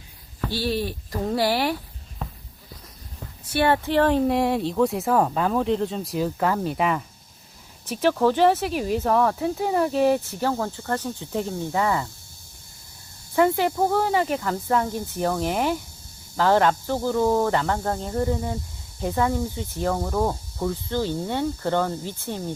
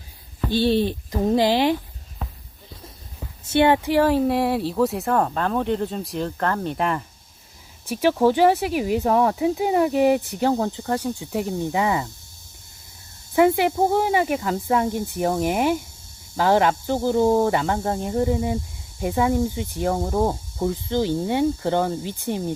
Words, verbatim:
이 동네 시야 트여있는 이곳에서 마무리를 좀 지을까 합니다. 직접 거주하시기 위해서 튼튼하게 직영 건축하신 주택입니다. 산세 포근하게 감싸안긴 지형에 마을 앞쪽으로 남한강이 흐르는 배산임수 지형으로 볼 수 있는 그런 위치입니다.